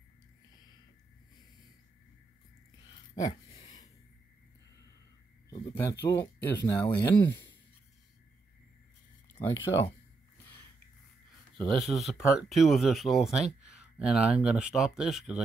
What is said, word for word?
There. So the pencil is now in, like so. So this is part two of this little thing, and I'm going to stop this because I